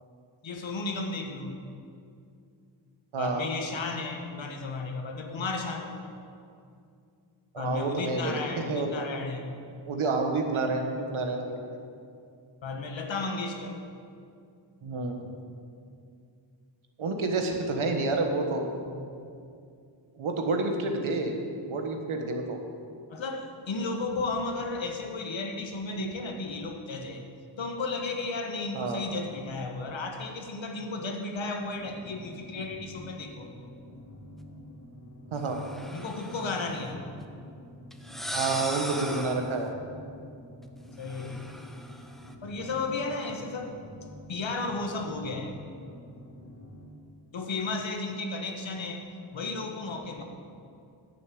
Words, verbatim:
ये सोनू निगम देख लो, बाद में ये शान है पुराने जमाने का, बाद में कुमार शानू, बाद हाँ में वो तो है उदित ही है। नारायण उदित नारायण है, उदित हाँ, उदित नारायण उदित नारायण भी है। बाद में लता मंगेशकर। हम्म उनके जैसे भी तो है ही नहीं यार, वो तो वो तो गॉड गिफ्टेड थे, गॉड गिफ्टेड थे वो तो। मतलब इन लोगों को हम अगर ऐसे कोई रियलिटी शो में देखें ना कि ये लोग जज है, तो हमको लगे कि यार नहीं इनको सही हाँ जज बिठाया हुआ है। और आजकल के सिंगर जिनको जज बिठाया हुआ है ये म्यूजिक रियलिटी शो में देखो, हाँ हाँ उनको खुद को गाना नहीं आता। हाँ उन लोगों ने बना रखा है। सही है। और ये सब अभी है ना ऐसे सब पीआर और वो सब हो गया है, जो फेमस है जिनके कनेक्शन है वही लोगों को मौके पर